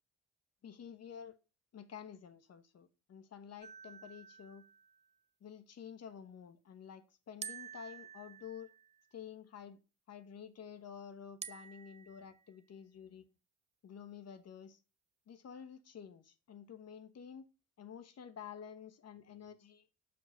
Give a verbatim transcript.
behavior mechanisms also. And sunlight temperature will change our mood, and like spending time outdoor, staying hyd- hydrated, or uh, planning indoor activities during gloomy weathers, this all will change. And to maintain emotional balance and energy,